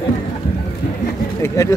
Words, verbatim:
Aduh.